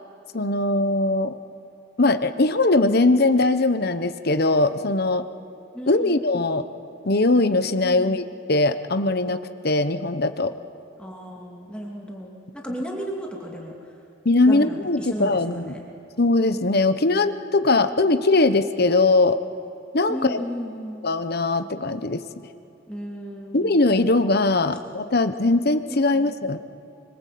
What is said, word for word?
その、まあ、日本でも全然大丈夫なんですけど、その、うん。海の匂いのしない海ってあんまりなくて、日本だと。ああ、なるほど。なんか南の方とかでもダ南のメなんで、一緒なんで方とか、すかね。そうですね、沖縄とか海きれいですけど、なうんうんんか違うなーって感じですね。うんうん。うーん。海の色がまた全然違いますよね。